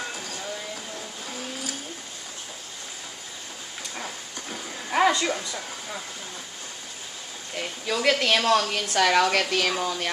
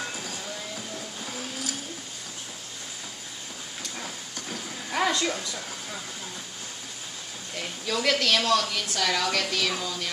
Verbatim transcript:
Ah, shoot, I'm stuck. Oh, no. Okay, you'll get the ammo on the inside, I'll get the ammo on the outside.